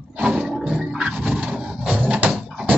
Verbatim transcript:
(no speech)